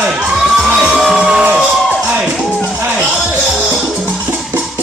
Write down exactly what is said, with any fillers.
(no speech)